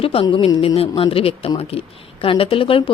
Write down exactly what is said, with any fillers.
ഒരു പങ്കുമില്ലെന്ന് മന്ത്രി വ്യക്തമാക്കി. കണ്ടെത്തലുകൾ